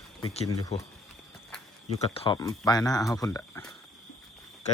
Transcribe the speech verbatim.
ไปกินอยู่พวกอยู่กระถ่อมปลายหน้าเขาพุ่น